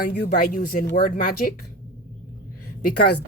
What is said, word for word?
you by using word magic, because